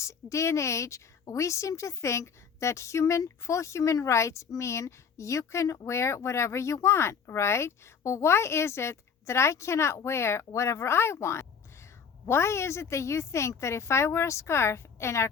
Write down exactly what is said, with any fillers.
this day and age, we seem to think that human, full human rights mean you can wear whatever you want, right? Well, why is it that I cannot wear whatever I want? Why is it that you think that if I wear a scarf and our